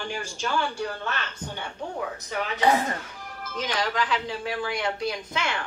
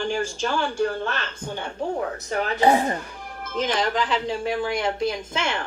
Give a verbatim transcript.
And there's John doing laps on that board. So I just, you know, but I have no memory of being found.